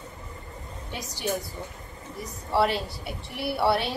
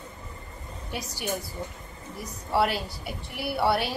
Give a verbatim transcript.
tasty also. This orange, actually orange